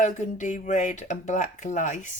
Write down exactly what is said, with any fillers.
burgundy, red and black lace.